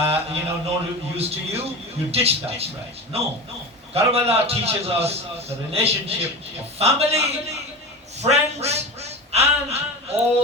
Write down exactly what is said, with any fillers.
uh, you know, no use to you, you ditch that. Right? No. Karbala teaches us the relationship of family, friends, and all